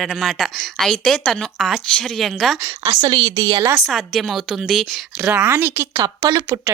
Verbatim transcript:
అన్నమాట. అయితే తను ఆశ్చర్యంగా అసలు ఇది ఎలా సాధ్యమవుతుంది, రాణికి కప్పలు పుట్ట